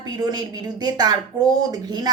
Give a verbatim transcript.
পীড়নের বিরুদ্ধে তার ক্রোধ ঘৃণা